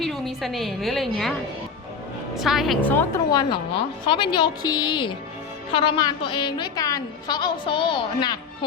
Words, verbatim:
ที่ดูมีเสน่ห์หรืออะไรเงี้ยชายแห่งโซ่ตรวนเหรอเขาเป็นโยคีทรมานตัวเองด้วยการเขาเอาโซ่หนัก